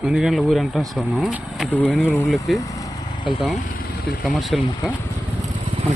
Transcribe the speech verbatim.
వెనుగండ్ల ఊరు ఎంట్రన్స్ లో ఉన్నాం. ఇటు వెనుగండ్ల ఊళ్ళోకి వెళ్తాం. ఇది కమర్షియల్ మొక్క.